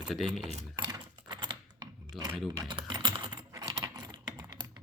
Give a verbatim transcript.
จะเด้งเองนะครับลองให้ดูใหม่นะครับ